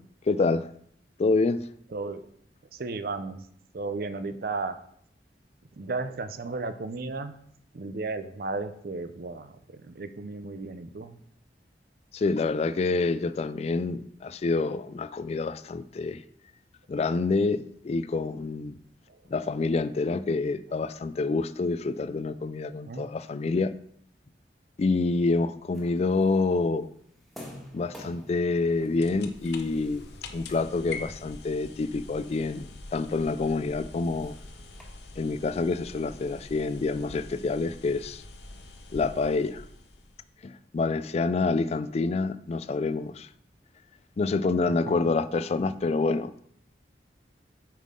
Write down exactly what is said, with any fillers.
¿Qué tal? ¿Todo bien? Todo, sí, vamos, todo bien. Ahorita ya descansando de la comida del Día de las Madres, que wow, he comido muy bien. ¿Y tú? Sí, la verdad que yo también ha sido una comida bastante grande y con la familia entera, que da bastante gusto disfrutar de una comida con toda la familia. Y hemos comido bastante bien y un plato que es bastante típico aquí en, tanto en la comunidad como en mi casa, que se suele hacer así en días más especiales, que es la paella. Valenciana, alicantina, no sabremos. No se pondrán de acuerdo las personas, pero bueno,